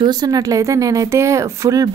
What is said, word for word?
చూస్తున్నట్లయితే నేనైతే ఫుల్